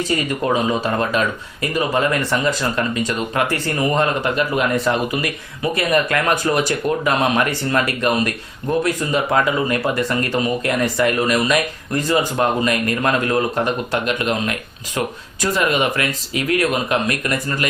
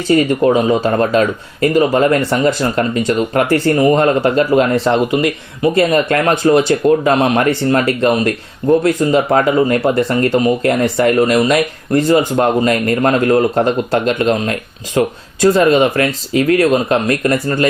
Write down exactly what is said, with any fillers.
తీర్చిదిద్దుకోవడంలో తడబడ్డాడు. ఇందులో బలమైన సంఘర్షణ కనిపించదు. ప్రతి సీన్ ఊహలకు తగ్గట్లుగానే సాగుతుంది. ముఖ్యంగా క్లైమాక్స్లో వచ్చే కోర్ట్ డ్రామా మరీ సినిమాటిక్గా ఉంది. గోపి సుందర్ పాటలు, నేపథ్య సంగీతం ఓకే అనే స్థాయిలోనే ఉన్నాయి. విజువల్స్ బాగున్నాయి. నిర్మాణ విలువలు కథకు తగ్గట్లుగా ఉన్నాయి. సో చూసారు కదా ఫ్రెండ్స్, ఈ వీడియో కనుక మీకు నచ్చినట్లయితే